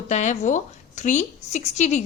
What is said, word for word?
होता है वो थ्री सिक्सटी डिग्री